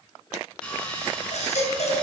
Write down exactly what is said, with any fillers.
(no speech)